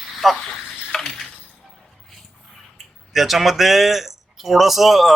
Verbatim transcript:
टाकतो. त्याच्यामध्ये थोडंसं